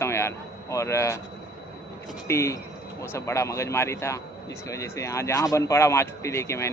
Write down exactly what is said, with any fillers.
हूँ यार। और छुट्टी वो सब बड़ा मगजमारी था, जिसकी वजह से यहाँ जहाँ बन पड़ा वहाँ छुट्टी देखी मैंने।